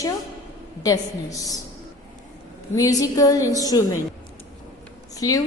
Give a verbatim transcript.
deafness. Musical instrument, flute,